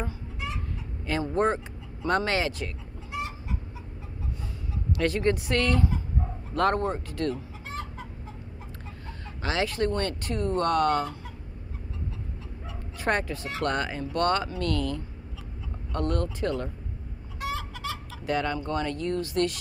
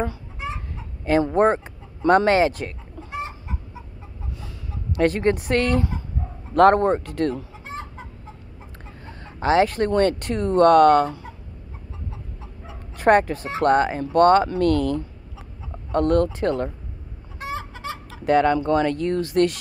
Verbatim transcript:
and work my magic. As you can see, a lot of work to do. I actually went to uh, Tractor Supply and bought me a little tiller that I'm going to use this